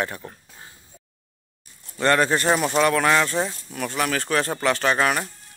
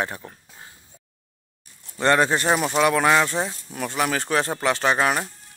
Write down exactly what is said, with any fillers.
থাকক ইয়াত দেখিছে মছলা বনাই আছে মছলা মিক্স কৰি আছে প্লাষ্টাৰ কাৰণে